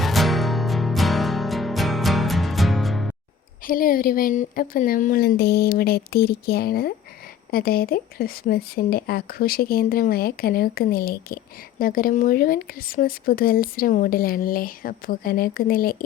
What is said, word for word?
Hello everyone, അപ്പോൾ നമ്മളെന്തേ ഇവിടെ എത്തിയിരിക്കുകയാണ്. അതായത് ക്രിസ്മസിൻ്റെ ആഘോഷ കേന്ദ്രമായ കനകക്കുന്നിലേക്ക്. നഗരം മുഴുവൻ ക്രിസ്മസ് പുതുവത്സര മൂഡിലാണല്ലേ. അപ്പോൾ കനകക്കുന്നിലെ